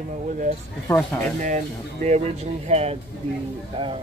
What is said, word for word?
With us the first time, and then yeah. They originally had the uh,